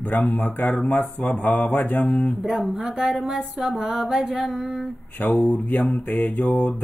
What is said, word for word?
ब्रह्मकर्म स्वभावजम् ब्रह्मकर्म स्वभावजम् शौर्यं तेजो